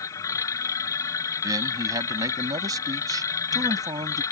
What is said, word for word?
Then he had to make another speech to inform the